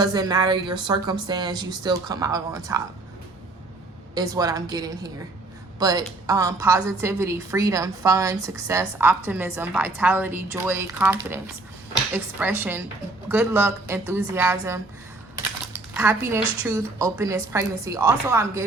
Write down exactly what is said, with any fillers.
doesn't matter your circumstance, you still come out on top, is what I'm getting here. But um, positivity, freedom, fun, success, optimism, vitality, joy, confidence, expression, good luck, enthusiasm, happiness, truth, openness, pregnancy. Also, I'm getting